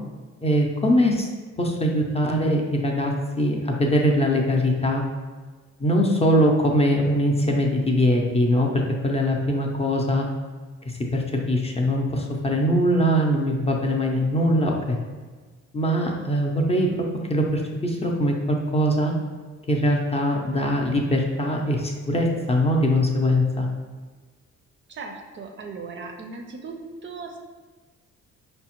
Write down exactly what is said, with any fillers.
E come s posso aiutare i ragazzi a vedere la legalità non solo come un insieme di divieti, no, perché quella è la prima cosa che si percepisce: non posso fare nulla, non mi va bene mai nel nulla, okay. Ma, ehm, vorrei proprio che lo percepissero come qualcosa che in realtà dà libertà e sicurezza, no, di conseguenza. Certo, allora, innanzitutto